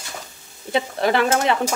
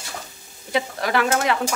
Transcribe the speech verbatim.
याच्यात डांगरामध्ये आपण